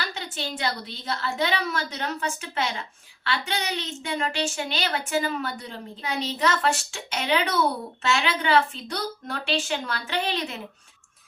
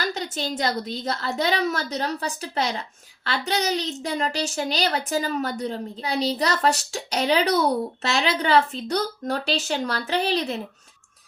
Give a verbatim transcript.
ನಂತರ ಚೇಂಜ್ ಆಗುದು. ಈಗ ಅದರಂ ಮಧುರಂ ಫಸ್ಟ್ ಪ್ಯಾರ, ಅದರಲ್ಲಿ ಇದ್ದ ನೊಟೇಶನ್ನೇ ವಚನಂ ಮಧುರಮಿಗೆ. ನಾನೀಗ ಫಸ್ಟ್ ಎರಡು ಪ್ಯಾರಾಗ್ರಾಫ್ ಇದ್ದು ನೊಟೇಶನ್ ಮಾತ್ರ ಹೇಳಿದ್ದೇನೆ.